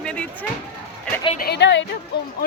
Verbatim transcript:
দিচ্ছে এটা এটা এটা